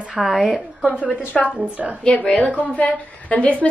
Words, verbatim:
high. Comfy with the strap and stuff. Yeah, really comfy. And this